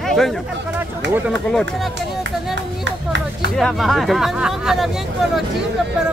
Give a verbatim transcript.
Señor, ¿le gustan los colochos? Hubiera querido tener un hijo colochito. No, no, no era bien colochito, pero